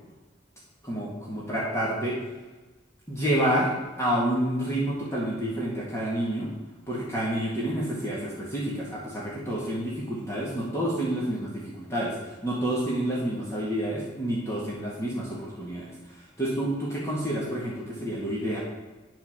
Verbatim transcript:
como, como tratar de llevar a un ritmo totalmente diferente a cada niño, porque cada niño tiene necesidades específicas. A pesar de que todos tienen dificultades, no todos tienen las mismas dificultades, no todos tienen las mismas habilidades, ni todos tienen las mismas oportunidades. Entonces, ¿tú, tú qué consideras, por ejemplo, que sería lo ideal